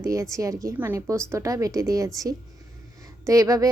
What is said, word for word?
দিয়েছি আর কি, মানে পোস্তটা বেটে দিয়েছি। তো এইভাবে